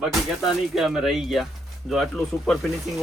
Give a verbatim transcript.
બાકી કહેતા નહીં કે અમે રહી ગયા. જો આટલું સુપર ફિનિશિંગ